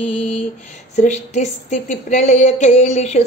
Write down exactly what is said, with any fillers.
सृष्टि स्थिति प्रलय केलिषु